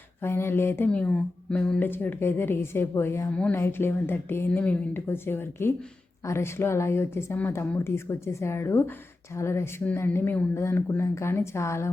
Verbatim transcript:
Finally అయితే మేము మేము ఉండే చోటుకి అయితే రీచ్ అయిపోయాము. నైట్ లెవెన్ థర్టీ అయింది మేము ఇంటికి వచ్చేవరకు. ఆ రష్లో అలాగే వచ్చేసాము. మా తమ్ముడు తీసుకొచ్చేసాడు. చాలా రష్ ఉందండి, మేము ఉండదనుకున్నాం కానీ చాలా